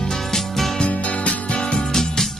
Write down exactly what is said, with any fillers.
(no speech)